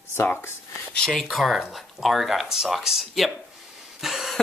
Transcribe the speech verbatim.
socks. Shay Carl, Argyle socks. Yep.